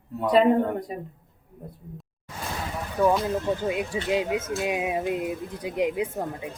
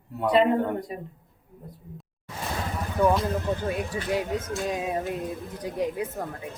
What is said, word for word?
તો અમે લોકો જો એક જગ્યાએ બેસીને હવે બીજી જગ્યાએ બેસવા માટે